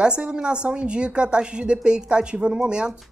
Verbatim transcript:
Essa iluminação indica a taxa de D P I que está ativa no momento.